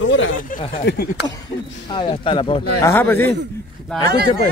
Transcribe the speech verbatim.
Ah, ya está la pobre. Ajá, pues sí. Escuchen pues.